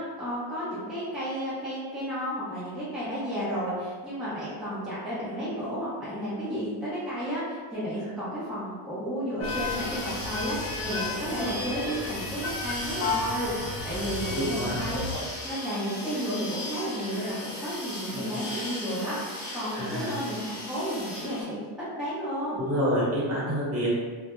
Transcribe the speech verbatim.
có có những cái cây, cây cây non hoặc là những cái cây đã già rồi, nhưng mà bạn còn chặt để bạn lấy gỗ hoặc bạn làm cái gì tới cái cây á, thì bạn còn cái phần củ dựa trên ở trên cành cây á, thì bạn có thể là chế biến thành cái món ăn rất ngon luôn. Tại vì mình chỉ một cây nên là những cái vườn cũng khá là nhiều, là cũng có nhiều những cái món ăn vườn đó. Còn những cái nơi À. thành phố thì mình nghĩ là sẽ ít bán hơn. Đúng rồi, ít bán hơn thiệt.